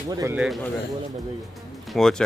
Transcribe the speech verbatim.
खोले वो चेक